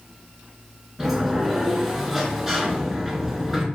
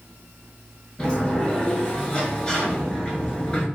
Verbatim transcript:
(no speech)